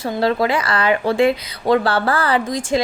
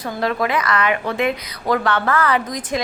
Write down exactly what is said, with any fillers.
সুন্দর করে। আর ওদের ওর বাবা আর দুই ছেলে